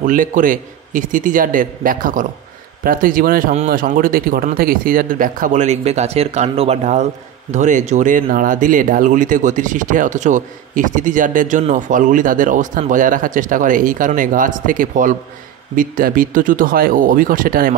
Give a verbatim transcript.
উল্লেখ করে স্থিতিজাড্যের ব্যাখ্যা করো। প্রাত্যহিক জীবনে সংঘটিত একটি ঘটনা থেকে স্থিতিজাড্যের ব্যাখ্যা বলে লিখবে। গাছের কাণ্ড বা ডাল ধরে জোরে নাড়া দিলে ডালগুলিতে গতির সৃষ্টি হয়, অথচ স্থিতিজাড্যের জন্য ফলগুলি তাদের অবস্থান বজায় রাখার চেষ্টা করে। এই কারণে গাছ থেকে ফল বিত্তচ্যুত হয় ও অভিকর্ষে টানে